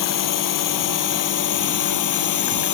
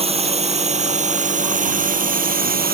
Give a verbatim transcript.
(no speech)